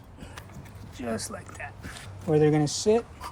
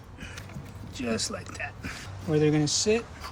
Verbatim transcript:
Just like that. Where they're gonna sit